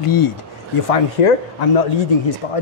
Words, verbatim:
lead. If I'm here, I'm not leading his body.